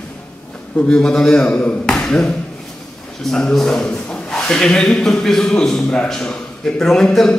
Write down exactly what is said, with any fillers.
Proprio Matalea proprio. Eh? sessanta secondi. Perché c'è tutto il peso tuo sul braccio. E per aumentare